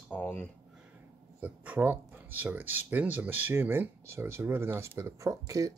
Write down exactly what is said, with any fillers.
on the prop so it spins, I'm assuming. So it's a really nice bit of prop kit.